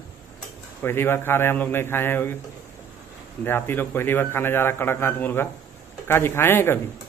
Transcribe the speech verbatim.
पहली बार खा रहे हैं हम लोग, नहीं खाए हैं। देहाती लोग पहली बार खाने जा रहा है कड़कनाथ मुर्गा। का जी खाए हैं कभी?